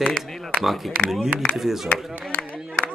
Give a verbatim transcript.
Tijd maak ik me nu niet te veel zorgen.